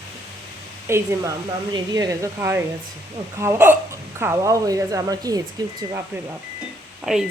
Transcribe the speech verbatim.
এই যে মাম মাম রেডি হয়ে গেছে, খাওয়া হয়ে গেছে, ও খাওয়া খাওয়াও হয়ে গেছে। আমার কি হেঁচকি উঠছে বাপরে বাপ। আর এই